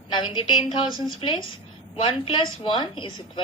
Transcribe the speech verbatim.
Now in the ten thousands place, one plus one is equal